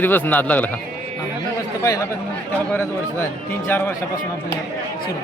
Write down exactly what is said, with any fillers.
दिवस नाद लागला का? पहिल्यापासून त्याला बऱ्याच वर्ष झाले, तीन चार वर्षापासून आपण सुरू